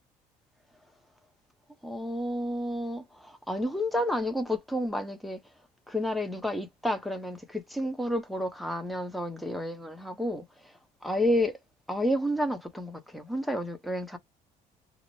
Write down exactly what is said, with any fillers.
어, 아니, 혼자는 아니고 보통 만약에 그날에 누가 있다 그러면 이제 그 친구를 보러 가면서 이제 여행을 하고 아예, 아예 혼자는 없었던 것 같아요. 혼자 여, 여행 자,